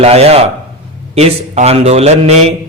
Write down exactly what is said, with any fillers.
लाया। इस आंदोलन ने